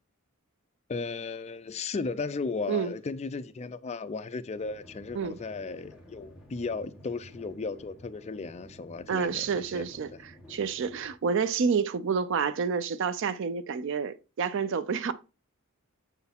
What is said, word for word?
呃，是的，但是我嗯根据这几天的话，我还是觉得全身防嗯晒有必要，都是有必要做，特别是脸啊、手啊之类嗯，的是这是是，些防晒。确实，我在悉尼徒步的话，真的是到夏天就感觉压根走不了。